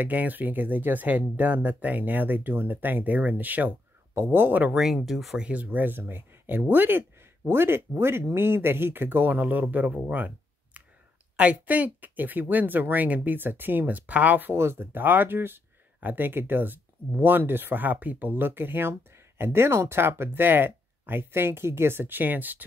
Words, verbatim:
game street because they just hadn't done the thing. Now they're doing the thing. They're in the show. But what would a ring do for his resume? And would it would it would it mean that he could go on a little bit of a run? I think if he wins a ring and beats a team as powerful as the Dodgers, I think it does wonders for how people look at him. And then on top of that, I think he gets a chance to